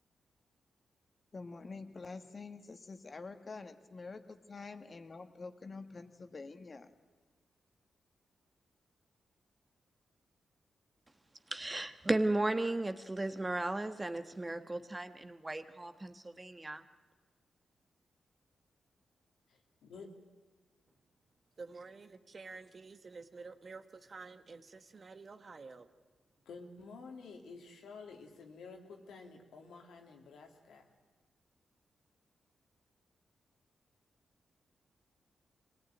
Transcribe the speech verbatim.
Good morning, blessings. This is Erica, and it's miracle time in Mount Pocono, Pennsylvania. Good morning, it's Liz Morales and it's Miracle Time in Whitehall, Pennsylvania. Good, good morning, it's Sharon Dees and it's Miracle Time in Cincinnati, Ohio. Good morning, it's Shirley. It's a Miracle Time in Omaha, Nebraska.